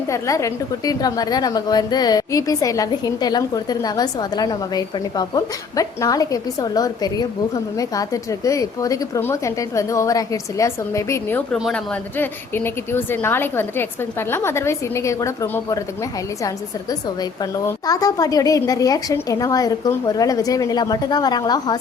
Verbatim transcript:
தெரியல, ரெண்டு குட்டின்ற மாதிரி தான் நமக்கு வந்து இபி சைட்ல அந்த ஹிண்ட் எல்லாம் கொடுத்துருந்தாங்க. ஸோ அதெல்லாம் நம்ம வெயிட் பண்ணி பார்ப்போம். பட் நாளைக்கு எபிசோட்ல ஒரு பெரிய பூகம்பமே காத்துட்டு இருக்கு. இப்போதைக்கு ப்ரோமோ கண்டென்ட் வந்து ஓவர் ஆகிடுச்சு இல்லையா? ஸோ மேபி நியூ ப்ரோமோ நம்ம வந்துட்டு இன்னைக்கு டியூஸ்டே நாளைக்கு வந்துட்டு எக்ஸ்பெக்ட் பண்ணலாம். அதர்வைஸ் இன்னைக்கு கூட ப்ரோமோ போடுறதுக்குமே ஹைலி சான்சஸ் இருக்கு. ஸோ வெயிட் பண்ணுவோம். தாத்தா பாட்டியோட இந்த ரியாக்ஷன் என்னவா இருக்கும்? ஒருவேளை விஜய் வெண்ணிலா மட்டும் தான் வராங்களா?